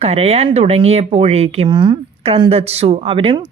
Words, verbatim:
കരയാൻ തുടങ്ങിയപ്പോഴേക്കും ക്രന്ദത്സു അവരും